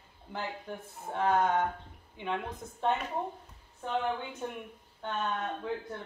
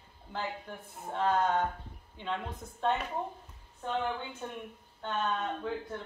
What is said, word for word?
make this, uh, you know, more sustainable. So I went and uh, worked at